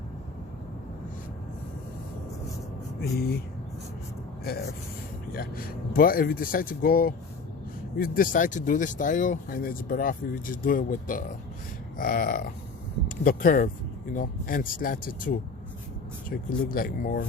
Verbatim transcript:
E, F, yeah. But if you decide to go, if you decide to do the style, and it's better off if you just do it with the uh, the curve, you know, and slanted too, so it could look like more